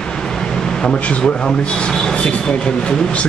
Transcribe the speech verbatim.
How much is what? How many? six point two two.